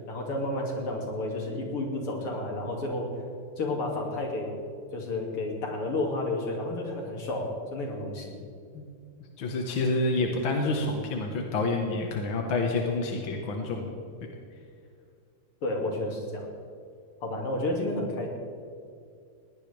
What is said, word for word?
然后再慢慢成长成为就是一步一步走上来，然后最后最后把反派给就是给打得落花流水，然后就看得很爽，就那种东西。就是其实也不单是爽片嘛，就导演也可能要带一些东西给观众。对，对我觉得是这样。好吧，那我觉得今天很开